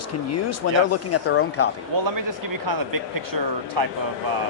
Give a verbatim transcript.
can use when yes. they're looking at their own copy? Well, let me just give you kind of a big picture type of uh,